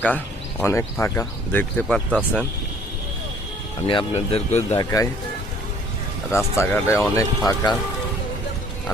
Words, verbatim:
ফাঁকা, অনেক ফাঁকা দেখতে পারতেছেন। আমি আপনাদেরকে দেখাই রাস্তাঘাটে অনেক ফাঁকা।